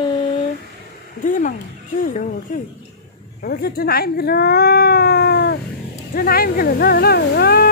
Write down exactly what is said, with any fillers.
Đi mong đi ok ok trên anh cái lo trên anh cái lo lo